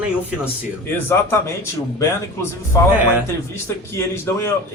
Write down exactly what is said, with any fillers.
nenhum financeiro. Exatamente, o Ben inclusive fala é. numa entrevista que eles dão